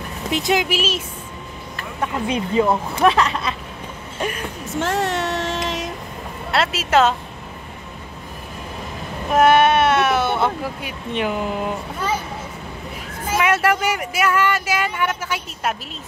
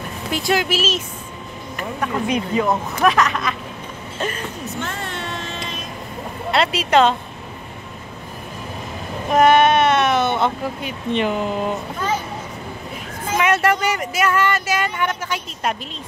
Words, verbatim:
Picture, bilis. Naka-video ako. Smile. Ano dito? Wow, ang cute nyo. Smile daw, baby. Dehan, dehan. Harap ka kay tita. Bilis.